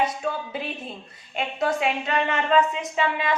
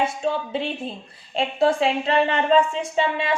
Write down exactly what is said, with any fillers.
Stop breathing. એક તો central nervous સિસ્ટમને